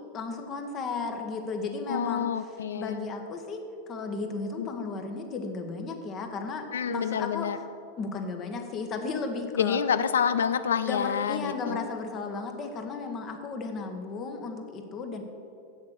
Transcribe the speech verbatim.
langsung konser gitu. Jadi memang bagi Oke. aku sih kalau dihitung-hitung pengeluarannya jadi nggak banyak ya, karena Mmm, maksud bener aku bener. bukan nggak banyak sih, tapi lebih ke Jadinya nggak bersalah banget lah nggak ya, mer iya, nggak gitu. merasa bersalah banget deh karena memang aku udah nabung untuk itu dan